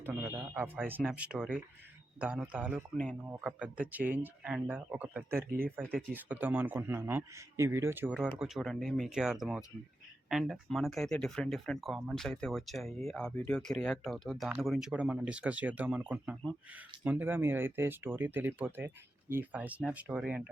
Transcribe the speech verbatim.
ఉంది కదా ఆ ఫైవ్ స్నాప్ స్టోరీ, దాని తాలూకు నేను ఒక పెద్ద చేంజ్ అండ్ ఒక పెద్ద రిలీఫ్ అయితే తీసుకొద్దాం అనుకుంటున్నాను. ఈ వీడియో చివరి వరకు చూడండి, మీకే అర్థమవుతుంది. అండ్ మనకైతే డిఫరెంట్ డిఫరెంట్ కామెంట్స్ అయితే వచ్చాయి ఆ వీడియోకి రియాక్ట్ అవుతూ, దాని గురించి కూడా మనం డిస్కస్ చేద్దాం అనుకుంటున్నాను. ముందుగా మీరైతే స్టోరీ తెలియకపోతే ఈ ఫైవ్ స్నాప్ స్టోరీ ఏంటంటే